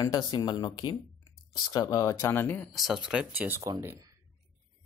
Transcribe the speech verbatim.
గంట సింబల్ నొక్కి ఛానల్ని సబ్స్క్రైబ్ చేసుకోండి.